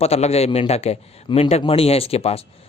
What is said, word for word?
पता लग जाए मेंढक है, मेंढक मणि है इसके पास।